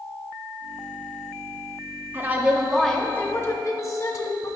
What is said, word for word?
Had I been a lion, they would have been certainly